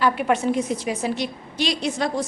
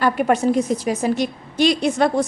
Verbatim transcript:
आपके पर्सन की सिचुएशन की कि इस वक्त उस